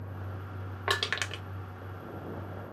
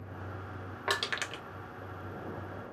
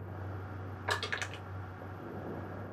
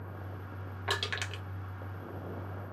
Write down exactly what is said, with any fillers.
(no speech)